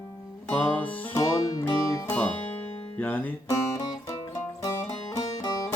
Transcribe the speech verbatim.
fa, sol, mi, fa. Yani